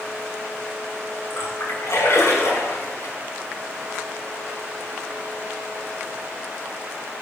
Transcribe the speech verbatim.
(no speech)